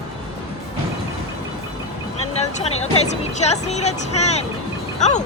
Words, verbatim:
Another twenty. Okay, so we just need a ten. Oh,